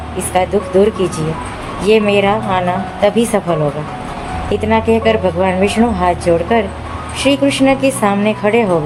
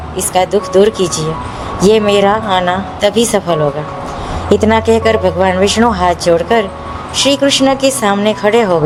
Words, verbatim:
इसका दुख दूर कीजिए, ये मेरा आना तभी सफल होगा। इतना कहकर भगवान विष्णु हाथ जोड़कर श्री कृष्ण के सामने खड़े हो गए।